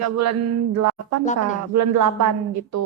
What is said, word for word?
bulan delapan, Kak. Ya? Bulan delapan gitu.